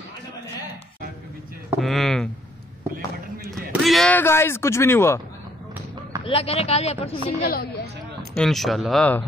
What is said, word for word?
हम्म ये गाइस कुछ भी नहीं हुआ, अल्लाह करे काल या परसों सिंगल हो गया इंशाल्लाह।